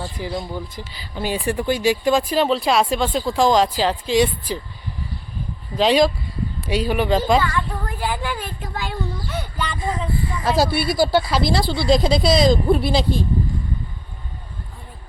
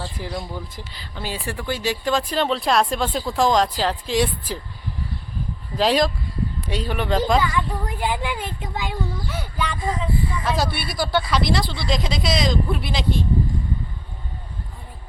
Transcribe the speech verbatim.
আছে এরকম বলছে। আমি এসে তো কই দেখতে পাচ্ছি না, বলছে আশেপাশে কোথাও আছে, আজকে এসছে। যাই হোক, এই হলো ব্যাপার। আচ্ছা তুই কি তোরটা খাবি না, শুধু দেখে দেখে ঘুরবি নাকি?